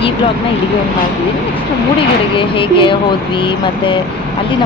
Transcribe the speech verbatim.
ಈ ಬ್ಲಾಗ್ನ ಇಲ್ಲಿಗೆ ಎಂಡ್ ಮಾಡ್ತಿದ್ದೀನಿ. ನೆಕ್ಸ್ಟ್ ಮೂಡಿಗೆರೆಗೆ ಹೇಗೆ ಹೋದ್ವಿ ಮತ್ತು ಅಲ್ಲಿ